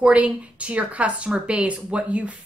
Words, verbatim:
reporting to your customer base what you